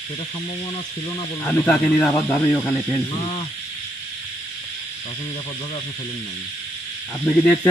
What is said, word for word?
সেটা সম্ভাবনা ছিল না বলে আমি তাকে নিরাপদভাবে ওখানে ফেলছি। তাকে নিরাপদভাবে আপনি ফেলেন নাই। আপনি কি দেখতে